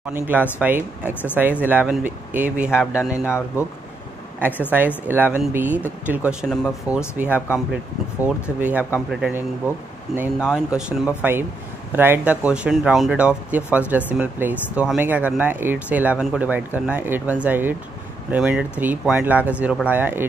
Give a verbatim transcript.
Morning class five exercise eleven A we have done in our book. Exercise eleven B the, till question number four we have complete fourth we have completed in book. Now in question number five write the quotient rounded off the first decimal place. तो हमें क्या करना है, eight से eleven को divide करना है. eight one जा eight, रिमाइंडर three, पॉइंट ला के जीरो बढ़ाया, eight